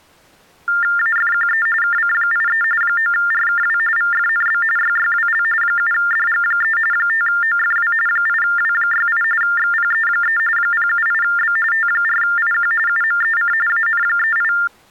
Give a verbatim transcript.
(no speech)